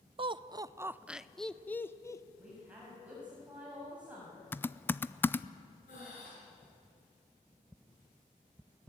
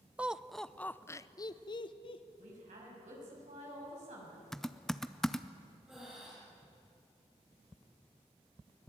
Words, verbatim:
Oh, oh, oh. We've had a good supply all the summer.